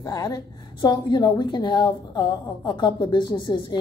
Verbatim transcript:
Got it? So, you know, we can have uh, a couple of businesses in